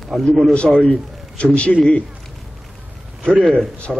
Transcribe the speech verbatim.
안중근 의사의 정신이 결에 살아